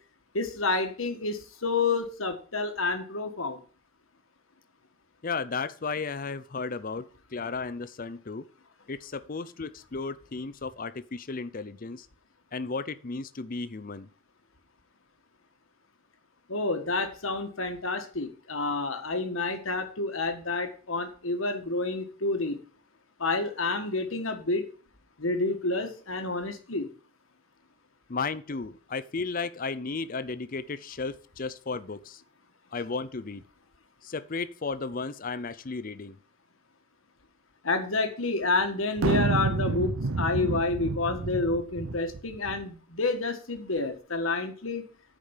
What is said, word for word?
His writing is so subtle and profound. Yeah, that's why I have heard about Clara and the Sun too. It's supposed to explore themes of artificial intelligence and what it means to be human. Oh, that sounds fantastic. Uh, I might have to add that on ever growing to read pile. I'm getting a bit ridiculous and honestly. Mine too. I feel like I need a dedicated shelf just for books I want to read, separate for the ones I'm actually reading. Exactly, and then there are the books I buy because they look interesting and they just sit there silently